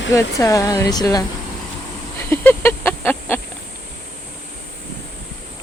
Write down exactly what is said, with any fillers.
그렇죠, 우리 신랑.